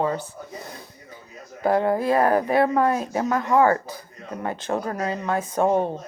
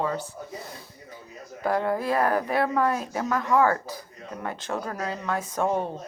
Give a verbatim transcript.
course. But uh, yeah, they're my they're my heart. They're my children are in my soul.